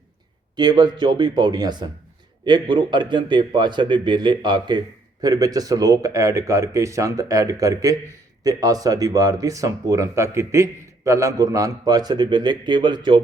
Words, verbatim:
ਕੇਵਲ ਚੌਵੀ ਪੌੜੀਆਂ ਸਨ। ਇਹ ਗੁਰੂ ਅਰਜਨ ਦੇਵ ਪਾਤਸ਼ਾਹ ਦੇ ਵੇਲੇ ਆ ਕੇ ਫਿਰ ਵਿੱਚ ਸ਼ਲੋਕ ਐਡ ਕਰਕੇ, ਛੰਦ ਐਡ ਕਰਕੇ ਤੇ ਆਸਾ ਦੀ ਵਾਰ ਦੀ ਸੰਪੂਰਨਤਾ ਕੀਤੀ। ਪਹਿਲਾਂ ਗੁਰੂ ਨਾਨਕ ਪਾਤਸ਼ਾਹ ਦੇ ਵੇਲੇ ਕੇਵਲ ਚੌਵੀ